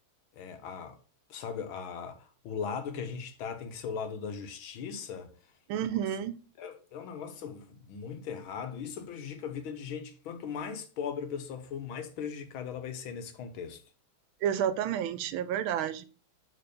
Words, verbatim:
É, a, sabe, a, o lado que a gente tá tem que ser o lado da justiça. Nossa, Uhum. é, é um negócio muito errado. Isso prejudica a vida de gente. Quanto mais pobre a pessoa for, mais prejudicada ela vai ser nesse contexto. Exatamente, é verdade.